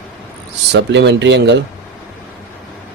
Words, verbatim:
supplementary angle